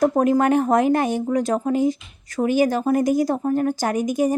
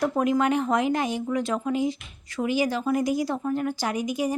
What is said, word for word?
পরিমাণে হয় না এগুলো যখনই সরিয়ে যখনই দেখি তখন যেন চারিদিকে যেন